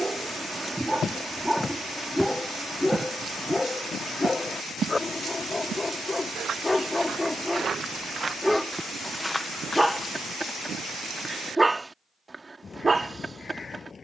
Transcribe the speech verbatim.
(no speech)